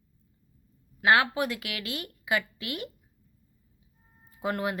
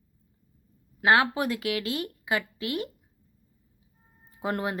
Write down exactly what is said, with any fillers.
நாற்பது கேடி கட்டி கொண்டு வந்து